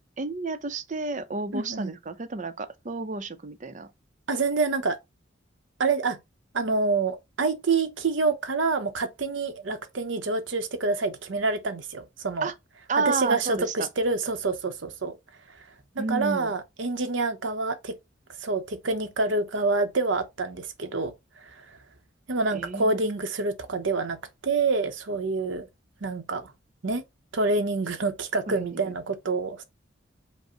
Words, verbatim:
エンジニアとして応募したんですうんうん。か？それともなんか総合職みたいな。あ、全然なんか、あれ、あ、あのー、アイティー 企業からもう勝手に楽天に常駐してくださいって決められたんですよ。その、あ、私ああ、が所そうでした。属してる、そうそうそうそうそう。うだかん。ら、エンジニア側、テ、そう、テクニカル側ではあったんですけど、でもなんかコーディングええ、するとかではなくて、そういう、なんか、ね、トレーニングの企画みたいなトレーニング。ことを